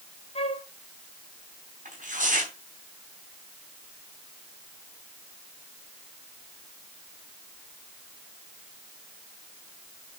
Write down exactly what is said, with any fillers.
(no speech)